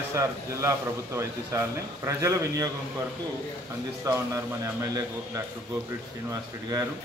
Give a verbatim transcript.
వైఎస్ఆర్ జిల్లా ప్రభుత్వ వైద్యశాలని ప్రజల వినియోగం కొరకు అందిస్తా ఉన్నారు మన ఎమ్మెల్యే డాక్టర్ గోపిరెడ్డి శ్రీనివాస్ రెడ్డి గారు.